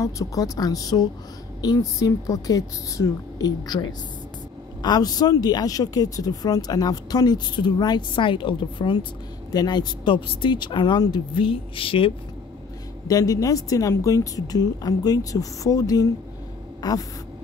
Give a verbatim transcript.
How to cut and sew inseam pocket to a dress. I've sewn the ashoke to the front and I've turned it to the right side of the front. Then I top stitch around the V shape. Then the next thing I'm going to do, I'm going to fold in half